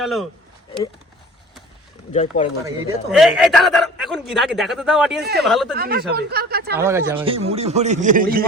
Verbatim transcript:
চলো জয় পরে এই এই দাঁড়া দাঁড়া এখন কি রাখি দেখাতে দাও অডিয়েন্সকে ভালো তো জিনিস হবে আমার কাছে আমার মুড়ি মুড়ি দিয়ে